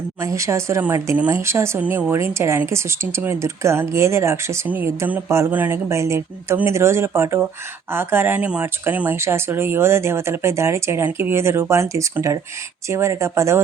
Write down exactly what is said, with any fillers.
మహిషాసురమర్దిని. మహిషాసుని ఓడించడానికి సృష్టించబడిన దుర్గ గేదె రాక్షసుని యుద్ధంలో పాల్గొనడానికి బయలుదేరింది. తొమ్మిది రోజుల పాటు ఆకారాన్ని మార్చుకొని మహిషాసురుడు యోధ దేవతలపై దాడి చేయడానికి వివిధ రూపాలను తీసుకుంటాడు. చివరిగా పదవ